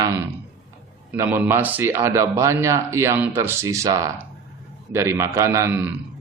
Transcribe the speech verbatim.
namun masih ada banyak yang tersisa dari makanan